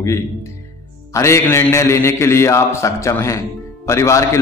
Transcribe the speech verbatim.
होगी। हर एक निर्णय लेने के लिए आप सक्षम हैं। परिवार के